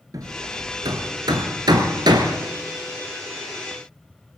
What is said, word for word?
(no speech)